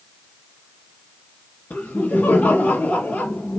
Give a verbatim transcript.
(no speech)